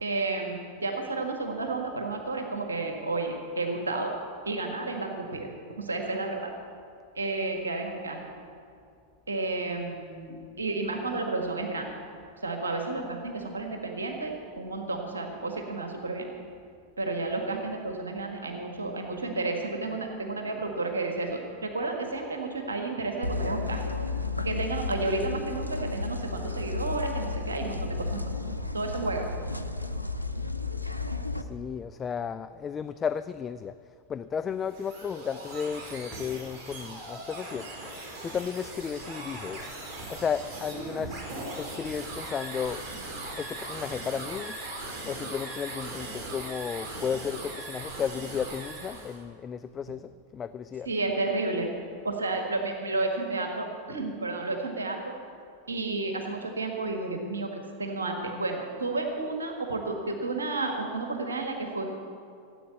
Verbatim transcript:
Em, ya pasar a una segunda ronda para un actor es como que, oye, he gustado. Y ganar es la cúspide. O sea, esa es la verdad. Eh, ya eres un capo. Em, y, y más cuando la producción es grande. O sea, a veces los castings que son para independientes, un montón. O sea, te puedo decir que me va súper bien. Pero ya en los castings de producciones grandes hay mucho, hay mucho interés. Siempre tengo una, tengo una amiga productora que dice eso. Recuerda que siempre hay mucho, hay interés de cuando eres un casting. Que tengan, oye, ahorita más que nunca, que tengan no sé cuántos seguidores, que no sé qué, hay un montón de cosas más. Todo eso juega. Sí, o sea, es de mucha resiliencia. Bueno, te voy a hacer una última pregunta antes de tener que ir con esta sesión. Tú también escribes y diriges. O sea, ¿algunas escribes pensando este personaje para mí? ¿O simplemente en algún punto como puedo ser este personaje que has dirigido a ti misma en, en ese proceso? Que me da curiosidad. Sí, es terrible. O sea, lo, me- lo he hecho en teatro, perdón, lo he hecho en teatro y hace mucho tiempo y dije, Dios mío, qué extenuante. Bueno, tuve una oportunidad, tuve una, una oportunidad en la que fue